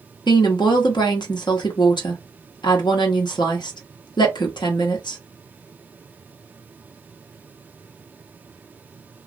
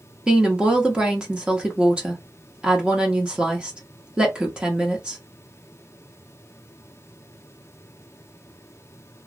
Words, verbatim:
Clean and boil the brains in salted water. Add one onion sliced. Let cook ten minutes.